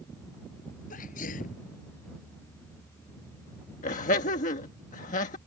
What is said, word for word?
(no speech)